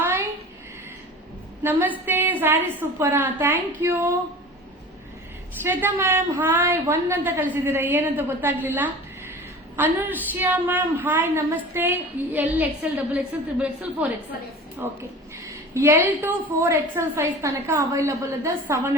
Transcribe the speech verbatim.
Hi ನಮಸ್ತೆ, sari ಸೂಪರಾ, thank you. Shweta ma'am hi, one ಅಂತ ಕಳಿಸಿದ್ದೀರಾ, ಏನಂತ ಗೊತ್ತಾಗ್ಲಿಲ್ಲ. ಅನುಷ್ಯಾ ಮ್ಯಾಮ್ ಹಾಯ್ ನಮಸ್ತೆ. L Excel, double XL, triple Excel, four XL. Okay, L two four XL size ತನಕ available ಇದೆ. Seven